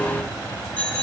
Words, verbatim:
(no speech)